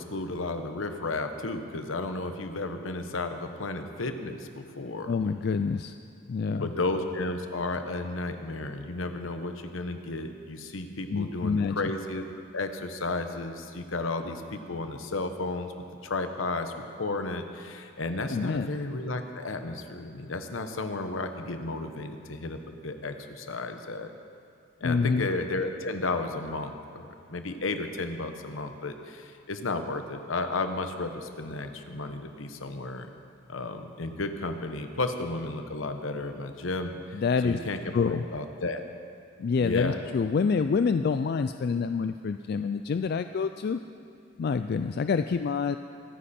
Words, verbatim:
exclude a lot of the riffraff too, because I don't know if you've ever been inside of a Planet Fitness before. Oh my goodness. Yeah. But those gyms are a nightmare. You never know what you're gonna get. You see people You can doing the imagine. craziest exercises. You got all these people on the cell phones with the tripods recording it, and that's not a Yeah. very relaxing atmosphere to me. That's not somewhere where I can get motivated to hit up a good exercise at. And I think hmm they're they're ten dollars a month, or maybe eight or ten bucks a month, but it's not worth it. I, I'd much rather spend the extra money to be somewhere um, in good company. Plus, the women look a lot better at my gym, That so you is can't complain true. about that. Yeah, that Yeah. is true. Women women don't mind spending that money for a gym. And the gym that I go to, my goodness, I got to keep my